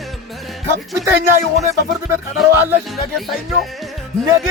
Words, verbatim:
ከፍተኛ የሆነ በፍርድ ቤት ቀጠሮ አለሽ ነገ ሰኞ ነገ